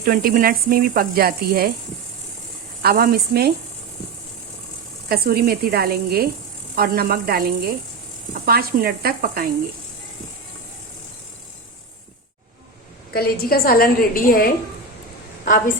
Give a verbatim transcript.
Twenty minutes में भी पक जाती है। अब हम इसमें कसूरी मेथी डालेंगे और नमक डालेंगे। अब पाँच मिनट तक पकाएंगे। कलेजी का सालन रेडी है। आप इसे